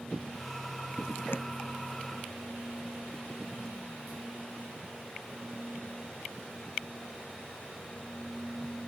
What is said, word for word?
(no speech)